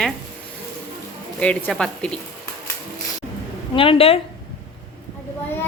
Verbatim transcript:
മേടിച്ച പത്തിരി എങ്ങനെയുണ്ട്?